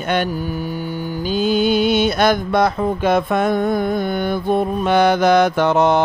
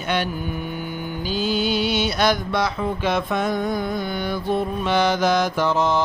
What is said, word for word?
أني أذبحك فانظر ماذا ترى